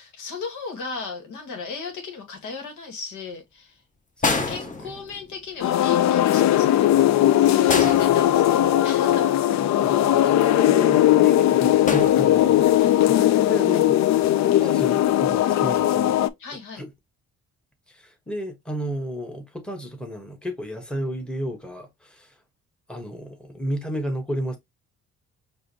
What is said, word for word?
その方がなんだろう、栄養的にも偏らないし、健康面的にもいい気がしますね。個人でなんです。はいはい。で、あの、ポタージュとかなの結構野菜を入れようが、あの、見た目が残ります